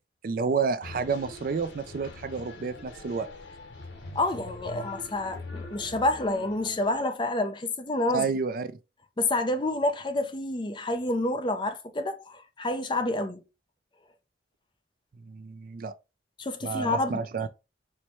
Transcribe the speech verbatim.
اللي هو حاجة مصرية وفي نفس الوقت حاجة أوروبية في نفس الوقت. اه يعني هم سا- مش شبهنا، يعني مش شبهنا فعلا، بحس ان انا صغيرة. أيوه أيوه. بس عجبني هناك حاجة في حي النور، لو عارفه كده، حي شعبي قوي. مم، لا، شفت فيه ما ما عرب، أسمعش عنها.